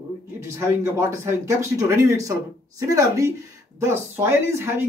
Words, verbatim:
it is having a water is having capacity to renew itself. Similarly, the soil is having